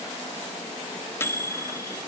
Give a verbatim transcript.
(no speech)